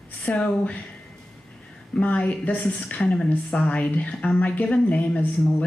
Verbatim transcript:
So my, this is kind of an aside. Um, my given name is Melissa.